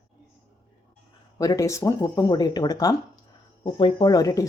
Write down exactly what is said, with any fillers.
ഒരു ടീസ്പൂൺ ഉപ്പും കൂടി ഇട്ട് കൊടുക്കാം. ഉപ്പ് ഇപ്പോൾ ഒരു ടീ